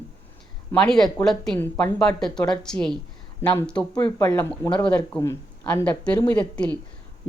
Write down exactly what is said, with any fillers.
மனித குலத்தின் பண்பாட்டு தொடர்ச்சியை நம் தொப்புள் பள்ளம் உணர்வதற்கும் அந்த பெருமிதத்தில்